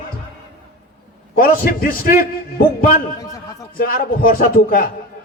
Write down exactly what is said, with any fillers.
Scholarship district Bukban sing arep Horsa Duka